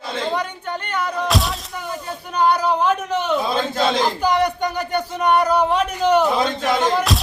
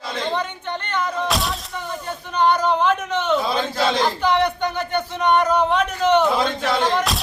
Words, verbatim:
సవరించాలి ఆరో వార్డును చేస్తున్న ఆరో వార్డును అస్తవ్యస్తంగా చేస్తున్న ఆరో వార్డును